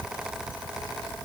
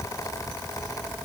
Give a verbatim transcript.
(no speech)